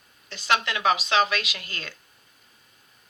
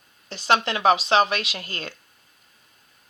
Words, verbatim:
There's something about salvation here.